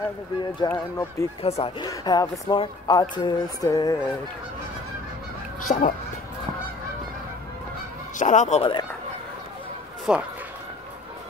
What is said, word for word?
I will be a general because I have a smart autistic. Shut up. Shut up over there. Fuck.